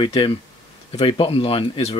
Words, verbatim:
The very bottom line is